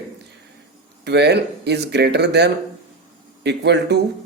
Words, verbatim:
twelve is greater than equal to